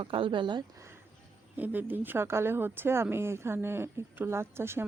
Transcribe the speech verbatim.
সকালবেলায় ঈদের দিন সকালে হচ্ছে আমি এখানে একটু লাচ্চা